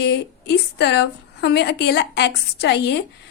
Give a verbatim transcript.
इस तरफ हमें अकेला x चाहिए,